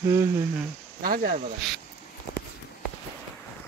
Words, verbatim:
हम्म हम्म हम्म कहाँ जा रहा है?